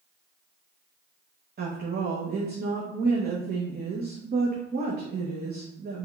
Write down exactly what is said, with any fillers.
After all, it's not when a thing is, but what it is that